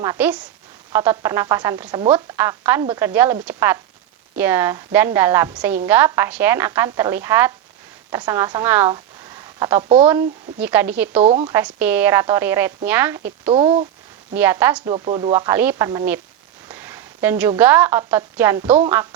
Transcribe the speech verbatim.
otomatis otot pernafasan tersebut akan bekerja lebih cepat ya dan dalam, sehingga pasien akan terlihat tersengal-sengal. Ataupun jika dihitung respiratory rate-nya itu di atas dua puluh dua kali per menit. Dan juga otot jantung akan